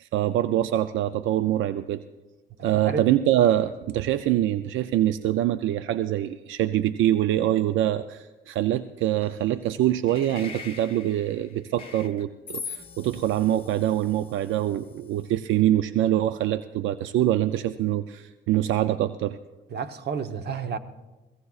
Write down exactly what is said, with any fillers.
فبرضه وصلت لتطور مرعب وكده. آه عارف. طب انت انت شايف ان انت شايف ان استخدامك لحاجه زي شات جي بي تي والاي اي وده خلاك آه، خلاك كسول شويه، يعني انت كنت قبله ب- بتفكر وت... وتدخل على الموقع ده والموقع ده و... وتلف يمين وشمال، وهو خلاك تبقى كسول، ولا انت شايف انه انه ساعدك اكتر؟ بالعكس خالص، ده سهل